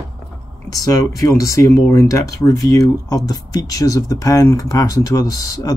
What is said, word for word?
So if you want to see a more in-depth review of the features of the pen, comparison to other, other